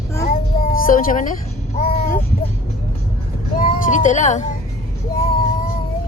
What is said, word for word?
Hmm? So macam mana? Hmm? Cerita lah.